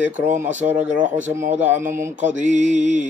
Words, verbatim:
إكرام أسرار جراح وسم وضع أمام قضيب